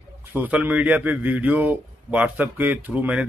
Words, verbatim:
social media पे video WhatsApp के through मैंने